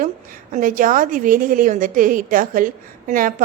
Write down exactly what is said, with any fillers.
அந்த ஜாதி வேலிகளை வந்துட்டு இட்டார்கள்.